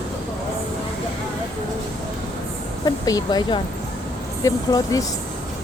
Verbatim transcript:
เพิ่นปิดไว้จอน Them close this